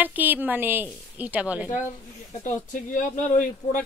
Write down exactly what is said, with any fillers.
আর কি মানে এটা বলেন এটা এটা হচ্ছে কি আপনার ওই প্রোডাক্ট